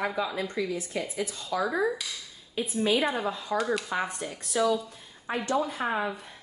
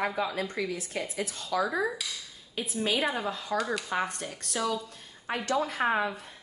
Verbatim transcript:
I've gotten in previous kits. It's harder. It's made out of a harder plastic. So I don't have